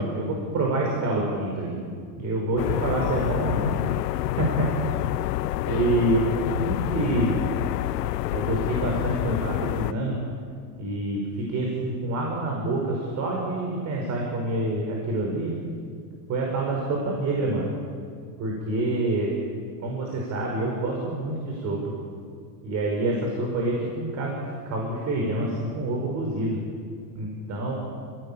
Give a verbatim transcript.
Eu vou provar esse caldo pinto aí. Eu vou te falar se é bom. e, e eu gostei bastante quando estava cozinhando e fiquei assim, com água na boca só de, de pensar em comer aquilo ali. Foi a tal da sopa negra, mano. Porque, como você sabe, eu gosto muito de sopa. E aí essa sopa aí é tipo um caldo de feijão assim com ovo cozido. Então,